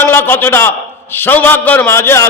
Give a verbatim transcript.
বাংলা কতটা সৌভাগ্যের মাঝে